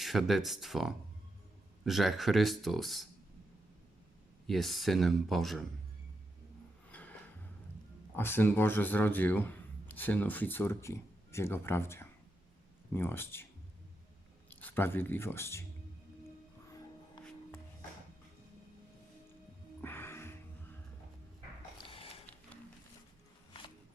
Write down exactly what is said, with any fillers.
świadectwo, że Chrystus jest Synem Bożym. A Syn Boży zrodził synów i córki w Jego prawdzie, miłości, sprawiedliwości.